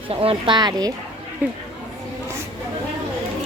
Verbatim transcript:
สะออนป้าดิ